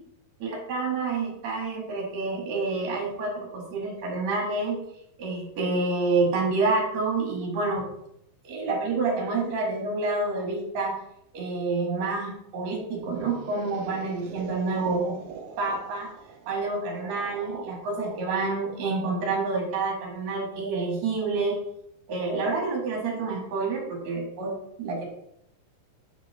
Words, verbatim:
La trama está entre que eh, hay cuatro posibles cardenales este, candidatos y bueno, eh, la película te muestra desde un lado de vista eh, más holístico, ¿no? Cómo van eligiendo el nuevo papa, al nuevo cardenal, las cosas que van encontrando de cada cardenal que es elegible. Eh, la verdad que no quiero hacerte un spoiler porque después la que